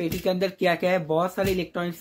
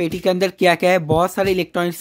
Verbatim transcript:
पेटी के अंदर क्या क्या है, बहुत सारे इलेक्ट्रॉनिक्स